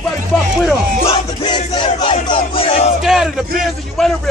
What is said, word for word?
Everybody fuck with them. Fuck the pigs, everybody fuck with them. If you're scared of the pigs and you want to